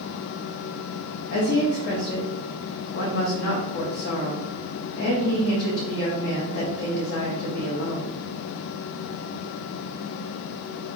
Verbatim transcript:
As he expressed it, one must not court sorrow, and he hinted to the young man that they desired to be alone.